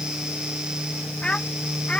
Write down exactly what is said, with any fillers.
Up, up.